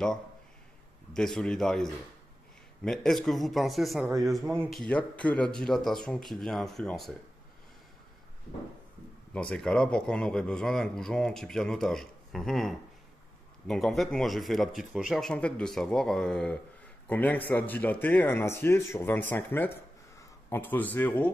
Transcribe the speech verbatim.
là, désolidarisé. Mais est-ce que vous pensez sérieusement qu'il n'y a que la dilatation qui vient influencer? Dans ces cas-là, pourquoi on aurait besoin d'un goujon anti-pianotage? Mmh. Donc en fait, moi j'ai fait la petite recherche en fait de savoir euh, combien que ça a dilaté un acier sur vingt-cinq mètres entre zéro